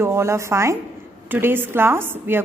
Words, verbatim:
You all are fine. Today's class we are